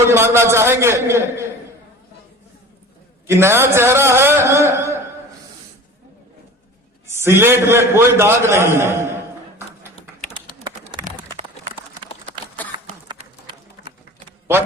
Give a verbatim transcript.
मांगना चाहेंगे कि नया चेहरा है, सिलेट में कोई दाग नहीं है।